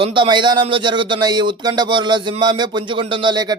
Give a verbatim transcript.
సొంత మైదానంలో జరుగుతున్న ఈ ఉత్కంఠ పోరులో సింహాంబే పుంజుకుంటుందో లేక